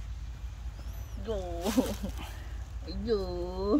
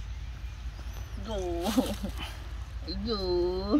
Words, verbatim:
Duh. Aduh.